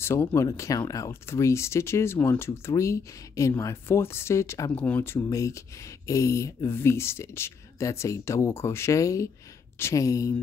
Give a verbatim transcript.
So I'm going to count out three stitches, one, two, three. In my fourth stitch, I'm going to make a V-stitch. That's a double crochet, chain